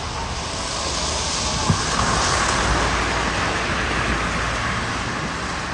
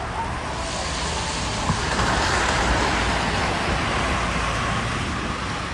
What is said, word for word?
(no speech)